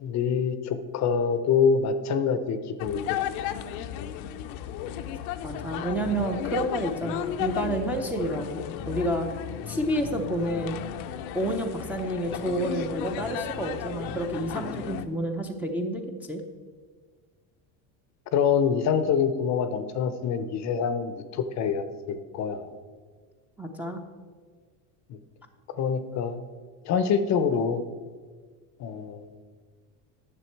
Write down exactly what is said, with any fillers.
네 조카도 마찬가지의 기분일 것 같아요. 맞아. 왜냐면 그런 말 있잖아. 육아는 현실이라고. 우리가 티비에서 보는 오은영 박사님의 조언을 내가 따를 수가 없잖아. 그렇게 이상적인 부모는 사실 되게 힘들겠지. 그런 이상적인 부모가 넘쳐났으면 이 세상은 유토피아였을 거야. 맞아. 그러니까 현실적으로 어,